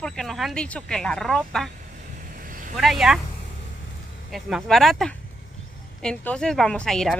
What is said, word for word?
porque nos han dicho que la ropa por allá es más barata. Entonces vamos a ir a ver.